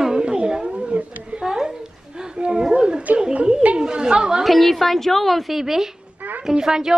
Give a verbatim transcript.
Can you find your one, Phoebe? Can you find your